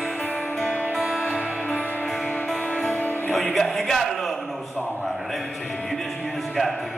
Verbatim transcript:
You know, you got you got to love an old songwriter. Let me tell you, you just you just got to.